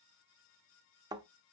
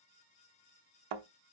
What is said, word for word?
(no speech)